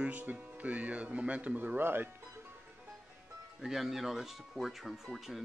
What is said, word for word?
lose the, the, uh, the momentum of the ride. Again, you know, that's the porch. Unfortunately,